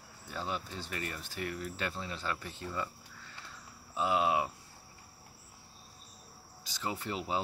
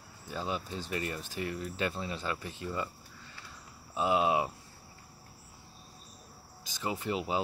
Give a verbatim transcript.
Yeah, I love his videos too. He definitely knows how to pick you up. Uh, Schofield Well.